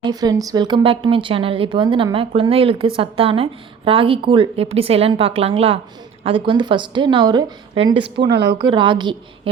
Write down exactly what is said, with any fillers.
Hi friends, welcome back to my channel. இப்போ வந்து நம்ம குழந்தைகளுக்கு சத்தான ராகி கூழ் எப்படி செய்யலாம்னு பார்க்கலாங்களா? அதுக்கு வந்து ஃபர்ஸ்ட் நான் ஒரு ரெண்டு ஸ்பூன் அளவுக்கு ராகி